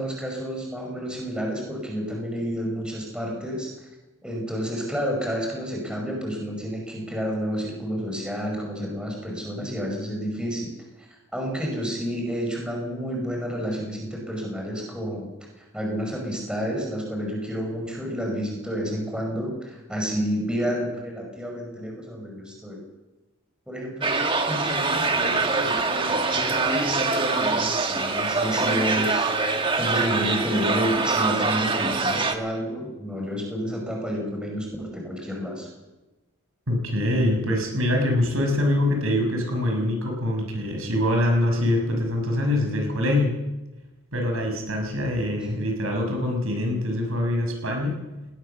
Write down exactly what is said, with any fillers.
dos casos más o menos similares porque yo también he vivido en muchas partes. Entonces, claro, cada vez que uno se cambia, pues uno tiene que crear un nuevo círculo social, conocer nuevas personas y a veces es difícil. Aunque yo sí he hecho unas muy buenas relaciones interpersonales con algunas amistades, las cuales yo quiero mucho y las visito de vez en cuando, así vivan relativamente lejos a donde yo estoy. Por ejemplo, yo últimamente he visto pues, no sé, tengo un colegio si no tenemos contacto o algo. No, yo después de esa etapa, yo con ellos corté cualquier lazo. Ok, pues mira que justo este amigo que te digo que es como el único con el que sigo hablando así después de tantos años es del colegio, pero la distancia de literal otro continente, él se fue a vivir a España